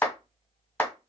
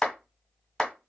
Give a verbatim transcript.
(no speech)